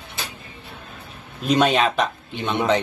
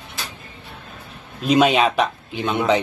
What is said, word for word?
Lima yata. Limang Lima. byte.